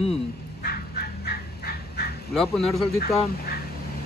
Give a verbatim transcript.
Mm. Le voy a poner salsita